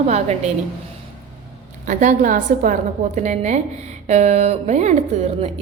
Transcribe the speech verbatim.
ഭാഗമുണ്ടേനി. അത് ആ ഗ്ലാസ് പറഞ്ഞപ്പോൾ തന്നെ വേണ്ട തീർന്ന്.